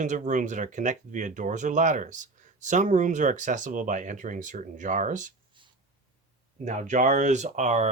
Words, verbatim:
of rooms that are connected via doors or ladders. Some rooms are accessible by entering certain jars. Now, jars are